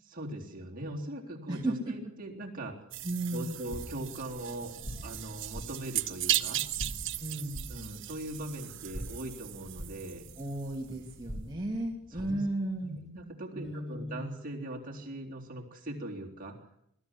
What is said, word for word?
そうですよね。おそらくこう女性ってなんか、うこう、とん。共感をあの、求めるというかうん。うん、そういう場面って多いと思うので多いですよね。うーそうですよん。ね。なんか特うに多分男ーん。性で私のその癖というか